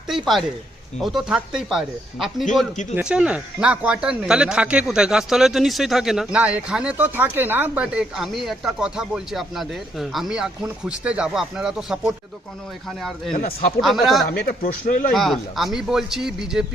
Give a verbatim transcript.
থাকতেই পারে, ও তো থাকতেই পারে। আপনি বলুন না, না কোয়ার্টার নেই, তাহলে থাকে কোথায়? গাছতলায় তো নিশ্চয়ই থাকে না। না এখানে তো থাকে না, বাট আমি একটা কথা বলছি আপনাদের, আমি এখন খুঁজতে যাব, আপনারা তো সাপোর্ট তো কোনো এখানে আর সাপোর্ট, আমি একটা প্রশ্ন এলাই বললাম, আমি বলছি বিজেপি